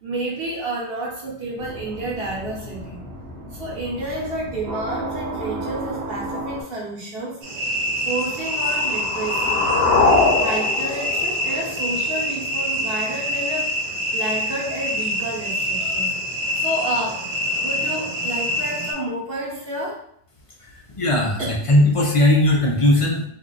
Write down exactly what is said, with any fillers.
maybe uh, not suitable India diversity. So India is a demands and creates specific solutions, forcing on literacy, healthcare access, and a social reforms rather than a blanket and legal restrictions. So, uh, would you like to add some more points here? Yeah, and thank you for sharing your conclusion.